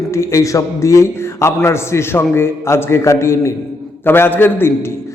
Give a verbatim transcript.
এইসব দিয়েই আপনার স্ত্রীর সঙ্গে আজকে কাটিয়ে নিন। তবে আজকের দিনটি